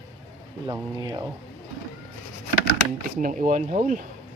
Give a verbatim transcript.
lang niya oh. Antik ng iwan hole.